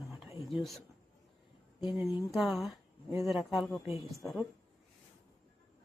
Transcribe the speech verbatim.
అనమాట ఈ జ్యూస్. దీనిని ఇంకా వివిధ రకాలుగా ఉపయోగిస్తారు.